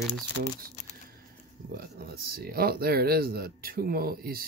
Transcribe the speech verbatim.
Here it is, folks. But let's see. Oh, there it is, the Tumo E C